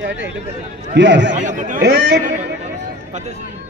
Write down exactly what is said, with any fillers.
Yes. Eight.